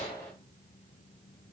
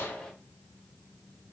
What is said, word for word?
(no speech)